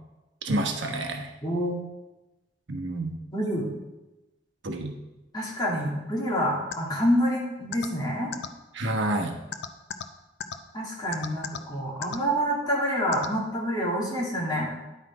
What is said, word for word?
来ましたね。おうん。ブリ。ブリ。確かに、ブリは、あ、冠ですね。はい。確かになんかこう、脂が乗ったブリは、乗ったブリは美味しいですよね。